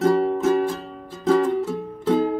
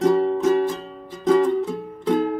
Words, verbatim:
(no speech)